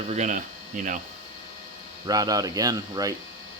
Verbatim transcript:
We're gonna, you know, ride out again right